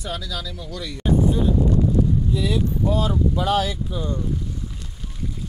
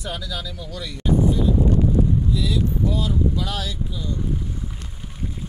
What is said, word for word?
आने जाने में हो रही है। फिर ये एक और बड़ा एक